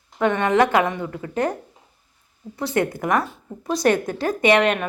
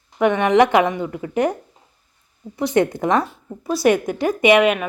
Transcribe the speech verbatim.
இப்போ அதை நல்லா கலந்து விட்டுக்கிட்டு உப்பு சேர்த்துக்கலாம். உப்பு சேர்த்துட்டு தேவையான